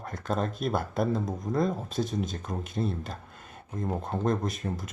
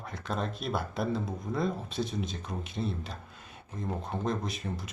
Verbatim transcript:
발가락이 맞닿는 부분을 없애주는 이제 그런 기능입니다. 여기 뭐 광고에 보시면